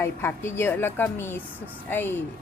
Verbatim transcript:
ใส่ผักเยอะๆแล้วก็มีไอ้